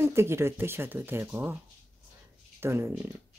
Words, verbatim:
뜨기로 뜨셔도 되고 또는